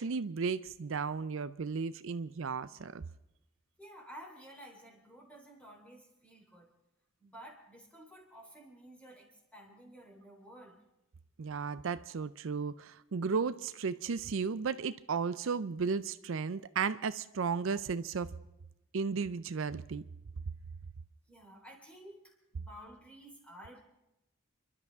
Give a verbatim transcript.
actually breaks down your belief in yourself. Yeah, I have realized that growth doesn't always feel good, but discomfort often means you're expanding your inner world. Yeah, that's so true. Growth stretches you, but it also builds strength and a stronger sense of individuality. Yeah, I think boundaries are